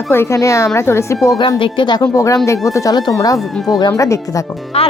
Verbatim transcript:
দেখো এখানে আমরা চলে এসেছি প্রোগ্রাম দেখতে, তো এখন প্রোগ্রাম দেখবো, তো চলো তোমরা প্রোগ্রামটা দেখতে থাকো। আর